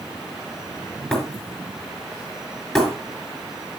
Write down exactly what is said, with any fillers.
(no speech)